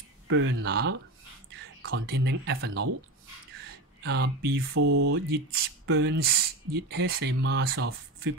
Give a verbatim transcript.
burner containing ethanol. Uh, before it burns, it has a mass of